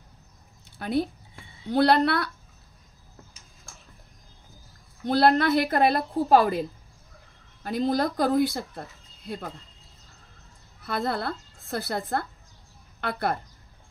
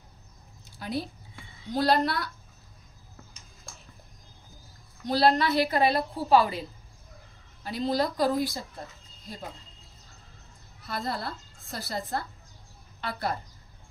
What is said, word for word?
आणि मुलांना मुलांना हे करायला खूप आवडेल आणि मुलं करूही शकतात. हे बघा, हा झाला सशाचा आकार.